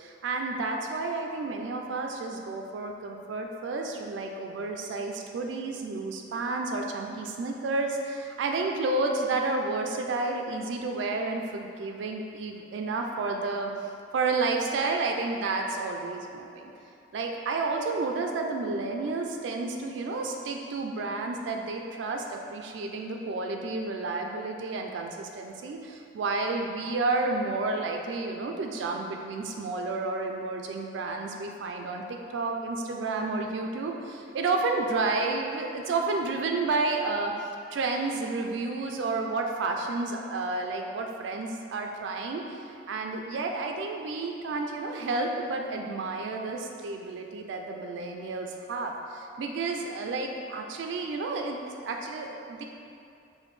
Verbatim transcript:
And that's why I think many of us just go for comfort first, like oversized hoodies, loose pants, or chunky sneakers. I think clothes that are versatile, easy to wear, and forgiving e- enough for the for a lifestyle. I think that's always moving. Like I also noticed that the millennials tends to you know stick to brands that they trust, appreciating the quality, reliability, and consistency, while we are more likely you know to jump between smaller or emerging brands we find on TikTok, Instagram, or YouTube. It often drive it's often driven by uh, trends, reviews, or what fashions uh, like what friends are trying. And yet I think we can't you know help but admire the stability that the millennials have, because uh, like actually you know it's actually the